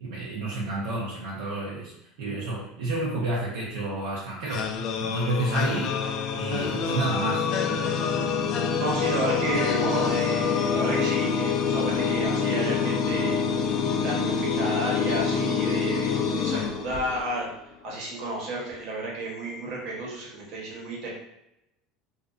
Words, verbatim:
Y, me, y nos encantó, nos encantó es, y eso. Es el único viaje que he hecho al extranjero. Dos veces Hello, ahí y, y nada más. No, sì, no, perché vorrei sì, non so, perché anzi realmente tanto en Italia, así de, de saludar, así sin conocerte, y la verdad que es muy, muy respetuoso, se me está diciendo muy